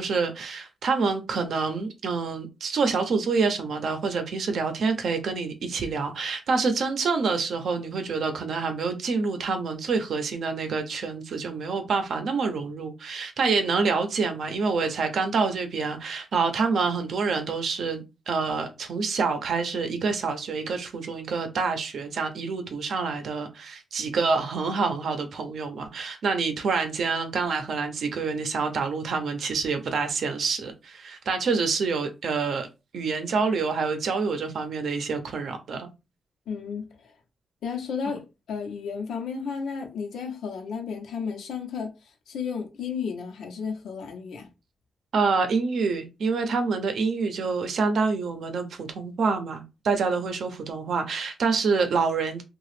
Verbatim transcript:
就是他们可能嗯做小组作业什么的，或者平时聊天可以跟你一起聊，但是真正的时候，你会觉得可能还没有进入他们最核心的那个圈子，就没有办法那么融入。但也能了解嘛，因为我也才刚到这边，然后他们很多人都是呃从小开始，一个小学、一个初中、一个大学这样一路读上来的几个很好很好的朋友嘛。那你突然间刚来荷兰几个月，你想要打入他们，其实也不大现实。但确实是有呃语言交流还有交友这方面的一些困扰的。嗯，然后说到呃语言方面的话，那你在荷兰那边，他们上课是用英语呢，还是荷兰语啊？呃，英语，因为他们的英语就相当于我们的普通话嘛，大家都会说普通话，但是老人